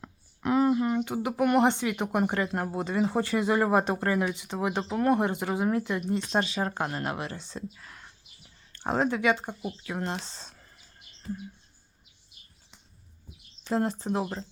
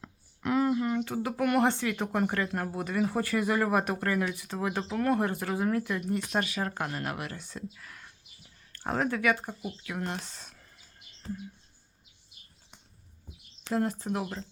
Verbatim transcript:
Угу. Тут допомога світу конкретно буде. Він хоче ізолювати Україну від світової допомоги, розрозуміти одні старші аркани на вересень. Але дев'ятка кубків у нас. Для нас це добре.